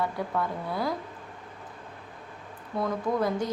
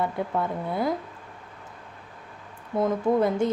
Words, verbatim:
பாருங்கள் மூணு பூ வந்து